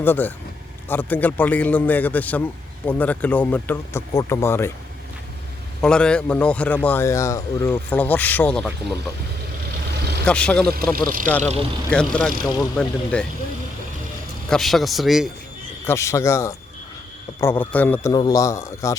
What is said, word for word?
ത് അർത്തിങ്കൽ പള്ളിയിൽ നിന്ന് ഏകദേശം ഒന്നര കിലോമീറ്റർ തെക്കോട്ട് മാറി വളരെ മനോഹരമായ ഒരു ഫ്ലവർ ഷോ നടക്കുന്നുണ്ട്. കർഷകമിത്ര പുരസ്കാരവും കേന്ദ്ര ഗവൺമെൻറ്റിൻ്റെ കർഷകശ്രീ കർഷക പ്രവർത്തനത്തിനുള്ള